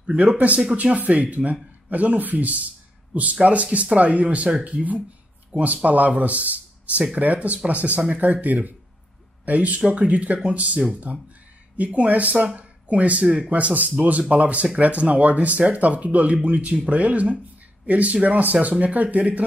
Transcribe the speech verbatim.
Primeiro eu pensei que eu tinha feito, né? Mas eu não fiz. Os caras que extraíram esse arquivo com as palavras secretas para acessar minha carteira. É isso que eu acredito que aconteceu, tá? E com, essa, com, esse, com essas doze palavras secretas na ordem certa, estava tudo ali bonitinho para eles, né? Eles tiveram acesso à minha carteira e